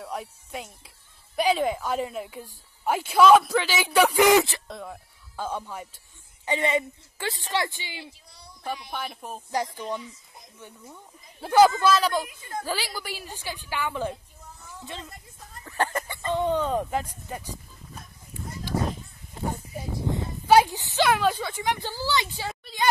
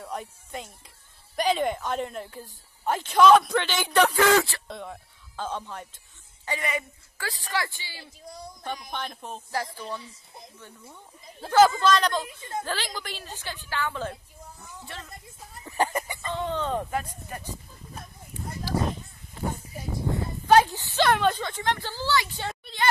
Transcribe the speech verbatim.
I think. But anyway, I don't know, because I can't predict the future. Alright, I'm hyped. Anyway, go subscribe to Purple Pineapple. That's the one. The Purple Pineapple. The link will be in the description down below. Oh, that's that's. Thank you so much for watching. Remember to like, share.